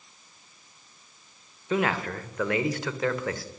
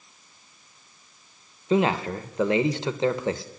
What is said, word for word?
Soon after, the ladies took their places.